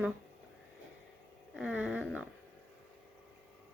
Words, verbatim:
No. Eh, no.